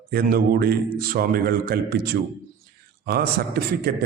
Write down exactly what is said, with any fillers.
എന്നുകൂടി സ്വാമികൾ കൽപ്പിച്ചു. ആ സർട്ടിഫിക്കറ്റ്